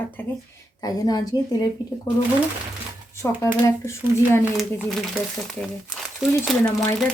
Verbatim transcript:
থাকে, তাই জন্য আজকে তেলের পিঠে করবো বলে সকালবেলা একটা সুজি আনিয়ে রেখেছি বিদ্যাসাগর থেকে। সুজি ছিল না, ময়দা